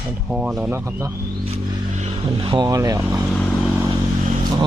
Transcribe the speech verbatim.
มันฮอแล้วเนาะครับเนาะมันฮอแล้ว